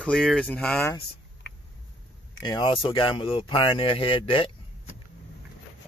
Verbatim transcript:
clears and highs. And also got him a little Pioneer head deck.